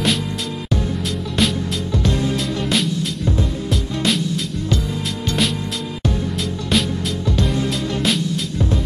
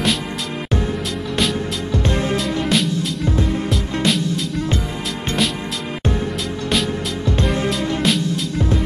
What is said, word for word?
(no speech)